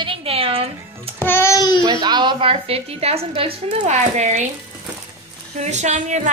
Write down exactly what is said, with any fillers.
Sitting down um, with all of our fifty thousand books from the library. I'm going to show them your library.